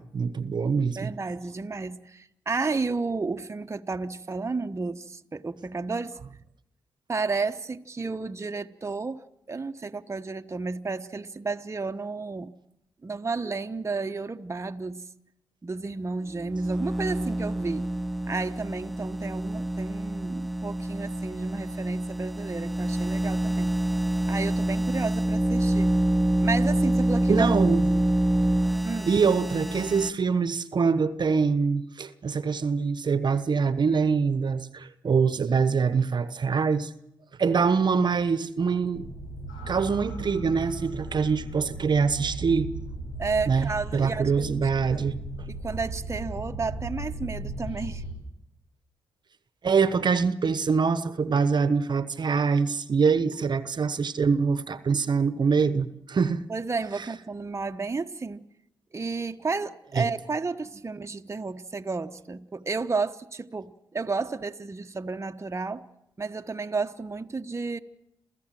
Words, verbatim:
Muito boa mesmo. Verdade, demais. Ah, e o, o filme que eu tava te falando, dos Pe- Os Pecadores, parece que o diretor, eu não sei qual que é o diretor, mas parece que ele se baseou no, numa lenda iorubá dos, dos irmãos gêmeos, alguma coisa assim que eu vi. Aí também, então, tem, alguma, tem um pouquinho assim de uma referência brasileira que eu achei legal também. Aí eu tô bem curiosa pra assistir. Mas assim, você falou que não. Não, e Hum, outra, que esses filmes, quando tem essa questão de ser baseado em lendas ou ser baseado em fatos reais, é dar uma mais, uma, in- causa uma intriga, né? Assim, para que a gente possa querer assistir, é né? causa, e Pela acho que a gente. curiosidade. E quando é de terror, dá até mais medo também. É, porque a gente pensa, nossa, foi baseado em fatos reais. E aí, será que se eu assistir eu não vou ficar pensando com medo? Pois é, Invocação do Mal é bem assim. E quais, é, É. quais outros filmes de terror que você gosta? Eu gosto, tipo, eu gosto desses de sobrenatural, mas eu também gosto muito de